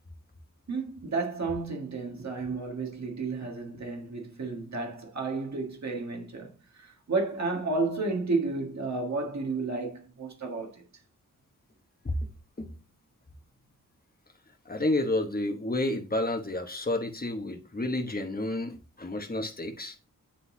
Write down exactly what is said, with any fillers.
Hmm, that sounds intense. I'm always little hesitant with film that's are you to experiment. But I'm also intrigued. Uh, what did you like most about it? I think it was the way it balanced the absurdity with really genuine emotional stakes.